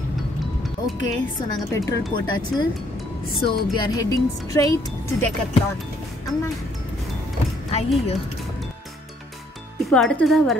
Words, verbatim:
Okay, so நாங்கள் petrol போட்டாச்சு. So we are heading straight to Decathlon. அம்மா ஐயோ, இப்போ அடுத்ததாக வர